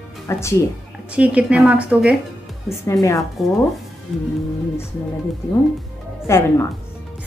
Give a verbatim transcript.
अच्छी है, अच्छी। कितने हाँ। मार्क्स दोगे? इसमें मैं आपको इसमें मैं देती हूँ सेवन मार्क्स।